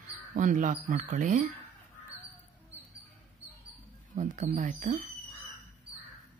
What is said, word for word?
ಒಂದು ಲಾಕ್ ಮಾಡ್ಕೊಳ್ಳಿ. ಒಂದು ಕಂಬ ಆಯಿತು.